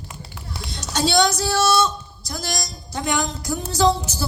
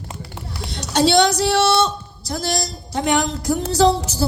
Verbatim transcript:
안녕하세요. 저는 담양 금성 주석